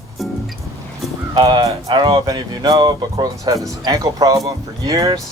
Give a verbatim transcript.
Uh, I don't know if any of you know, but Courtland's had this ankle problem for years.